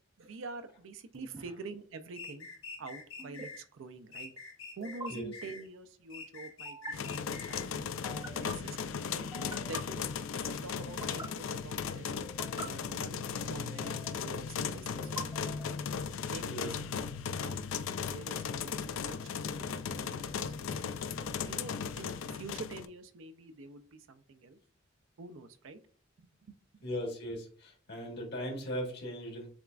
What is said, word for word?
We are basically figuring everything out while it's growing, right? Who knows, in Yes. ten years your job might be handled by robotic systems. Then let's talk about future jobs that uh, touch upon very important services, education, healthcare, education, finance. You know, in future ten years maybe there would be something else. Who knows, right? Yes, yes. And the times have changed.